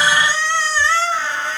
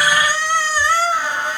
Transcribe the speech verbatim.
(no speech)